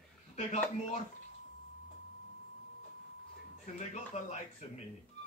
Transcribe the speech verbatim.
They got more, and they got the likes of me.